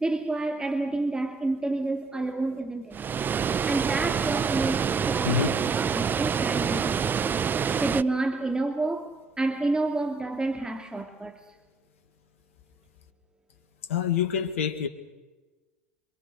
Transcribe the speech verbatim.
They require admitting that intelligence alone isn't enough. And that's what makes reform so challenging. They demand inner work, and inner work doesn't have shortcuts. Uh, you can fake it